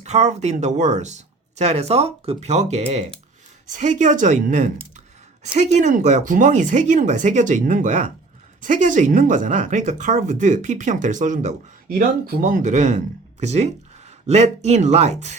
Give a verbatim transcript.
carved in the walls. 자, 그래서 그 벽에 새겨져 있는, 새기는 거야. 구멍이 새기는 거야. 새겨져 있는 거야. 새겨져 있는 거잖아. 그러니까 carved, pp 형태를 써준다고. 이런 구멍들은, 그지? let in light.